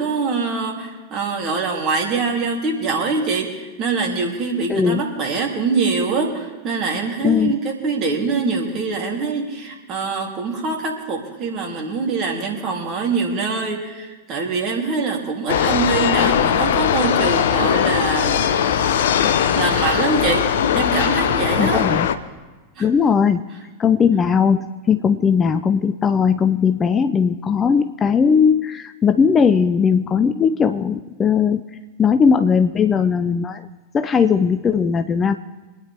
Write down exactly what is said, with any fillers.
uh, gọi là ngoại giao giao tiếp giỏi chị, nên là nhiều khi bị người ta bắt bẻ cũng nhiều á, nên là em thấy cái khuyết điểm đó nhiều khi là em thấy uh, cũng khó khắc phục khi mà mình muốn đi làm văn phòng ở nhiều nơi. Tại vì em thấy là cũng ít công ty nào mà nó có môi trường gọi là lành mạnh lắm chị, em cảm thấy vậy đó. Đúng rồi, công ty nào khi công ty nào, công ty to hay công ty bé đều có những cái vấn đề, đều có những cái kiểu uh, nói như mọi người bây giờ là nói rất hay dùng cái từ là drama